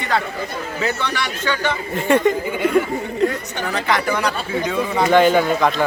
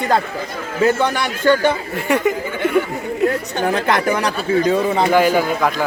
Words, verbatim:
भेदभाव ना शेवट काटवा ना व्हिडिओवरून आला काटला